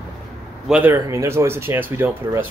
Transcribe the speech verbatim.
whether, I mean, there's always a chance we don't put a rest